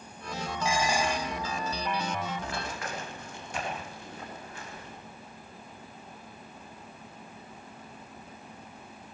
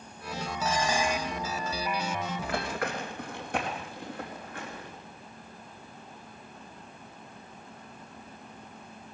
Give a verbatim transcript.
(no speech)